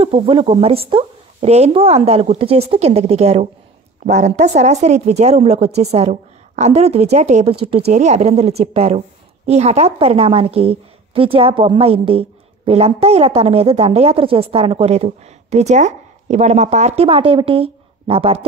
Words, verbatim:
పువ్వులు గుమ్మరిస్తూ రెయిన్బో అందాలు గుర్తు చేస్తూ కిందకి దిగారు. వారంతా సరాసరి ద్విజ రూంలోకి వచ్చేశారు. అందరూ ద్విజ టేబుల్ చుట్టూ చేరి అభినందనలు చెప్పారు. ఈ హఠాత్ పరిణామానికి ద్విజ బొమ్మయింది. వీళ్ళంతా ఇలా తన మీద దండయాత్ర చేస్తారనుకోలేదు. ద్విజ, ఇవాళ మా పార్టీ మాట ఏమిటి? నా భర్త